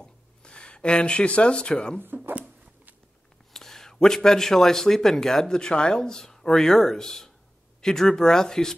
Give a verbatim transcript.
And she says to him, "Which bed shall I sleep in, Ged, the child's or yours?" He drew breath, he spoke